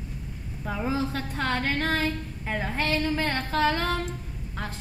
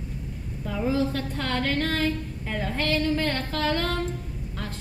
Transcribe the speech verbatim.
Baruch atah Adonai Eloheinu melech haolam